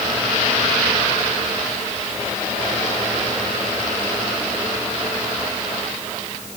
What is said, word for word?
(no speech)